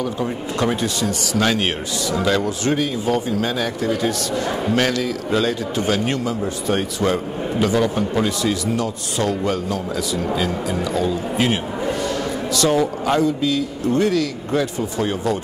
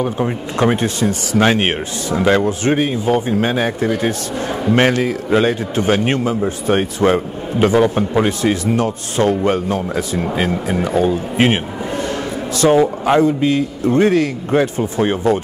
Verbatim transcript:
Committee since nine years, and I was really involved in many activities, mainly related to the new member states where development policy is not so well known as in, in, in all Union. So I would be really grateful for your vote.